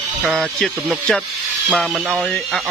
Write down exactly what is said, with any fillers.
chia tụm nục chất mà mình ao